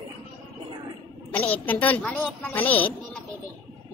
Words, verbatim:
Maliit man tol. Maliit, maliit. Maliit. Hindi na pwede.